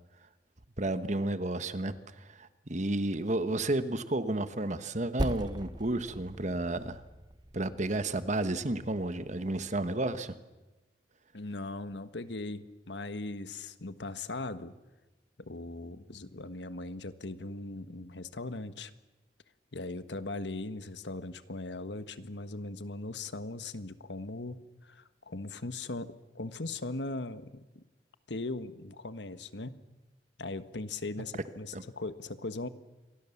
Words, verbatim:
para abrir um negócio, né? E vo- você buscou alguma formação, algum curso para para pegar essa base assim de como administrar um negócio? Não, não peguei, mas no passado o- a minha mãe já teve um, um restaurante. E aí eu trabalhei nesse restaurante com ela, eu tive mais ou menos uma noção assim de como como funciona, como funciona ter um um comércio, né? Aí eu pensei nessa, nessa coi- essa coisa